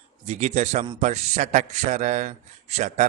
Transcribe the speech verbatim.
विगित संपर्षटक्षर shutter